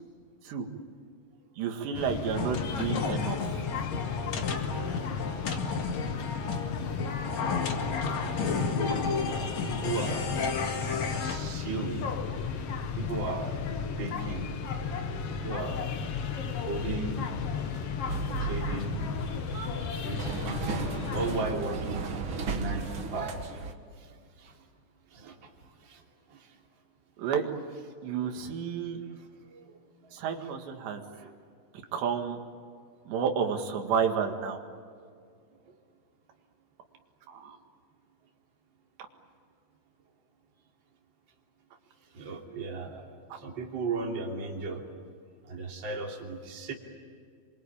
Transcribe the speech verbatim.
Two, you feel like you're not doing enough. Well, you see, side hustle has become more of a survival now. You know, yeah. Some people run their main job and their side hustle with the same